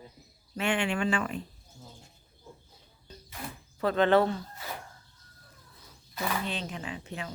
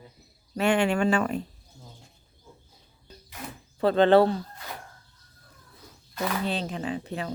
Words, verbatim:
แม่อันนี้มันหน่อยฝนว่าลมลมแห้งขนาดพี่น้อง